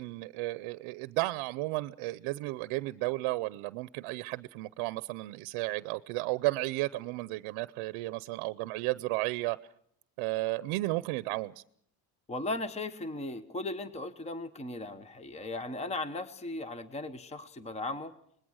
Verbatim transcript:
إن آآ الدعم عمومًا آآ لازم يبقى جاي من الدولة والّا ممكن أي حد في المجتمع مثلًا يساعد أو كده، أو جمعيات عمومًا زي جمعيات خيرية مثلًا أو جمعيات زراعية، آآ مين اللي ممكن يدعموا مثلًا؟ والله أنا شايف إن كل اللي أنت قُلته ده ممكن يدعم الحقيقة، يعني أنا عن نفسي على الجانب الشخصي بادعمه،